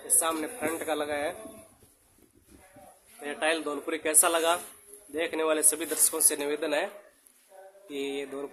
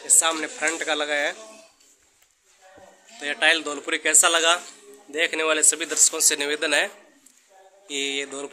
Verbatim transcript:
इस सामने फ्रंट का लगा है। तो ये टाइल धौलपुरी कैसा लगा, देखने वाले सभी दर्शकों से निवेदन है कि ये धौलपुरी